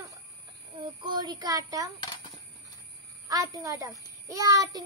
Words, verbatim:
കോഴിക്കാട്ടം, ആട്ടുംകാട്ടം. ഈ ആട്ടും